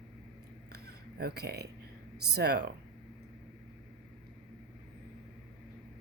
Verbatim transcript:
Okay, so